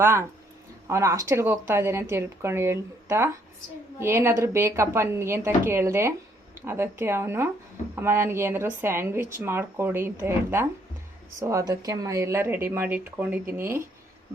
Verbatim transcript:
ಅವನು ಹಾಸ್ಟೆಲ್ಗೆ ಹೋಗ್ತಾ ಇದ್ದಾನೆ ಅಂತ ಹೇಳ್ಕೊಂಡು ಹೇಳ್ತಾ ಏನಾದರೂ ಬೇಕಪ್ಪ ನಿನಗೆ ಅಂತ ಕೇಳಿದೆ. ಅದಕ್ಕೆ ಅವನು ಅಮ್ಮ ನನಗೆ ಏನಾದರೂ ಸ್ಯಾಂಡ್ವಿಚ್ ಮಾಡಿಕೊಡಿ ಅಂತ ಹೇಳ್ದ. ಸೊ ಅದಕ್ಕೆ ಅಮ್ಮ ಎಲ್ಲ ರೆಡಿ ಮಾಡಿ ಇಟ್ಕೊಂಡಿದ್ದೀನಿ.